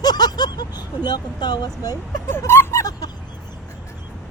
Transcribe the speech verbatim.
Wala akong tawas ba?